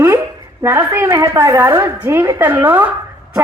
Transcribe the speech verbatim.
నరసింహ మెహతా గారు జీవితంలో